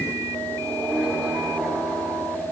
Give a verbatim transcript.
(no speech)